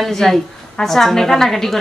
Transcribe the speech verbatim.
যাই। আচ্ছা আপনি কানাকাটি